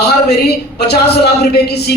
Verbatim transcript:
बाहर मेरी पचास लाख रुपए की